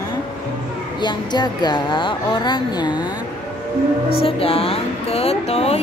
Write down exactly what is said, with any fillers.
yang jaga orangnya sedang ke toilet.